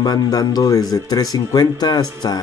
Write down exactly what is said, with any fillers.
van dando desde tres cincuenta hasta